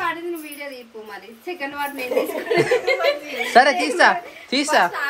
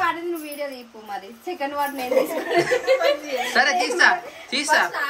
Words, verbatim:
video తీపు మరి second వాటి నేను సరే తీస్తా తీస్తా